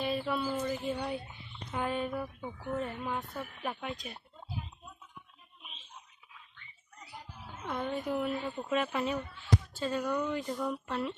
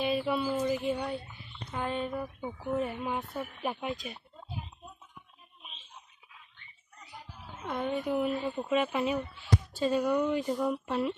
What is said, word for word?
এরকম মুরগি ভাই আর এরকম পুকুরে মাছ সব লাফাইছে আর ওই তো পুকুরে পানি হচ্ছে দেখো ওই দেখো পানি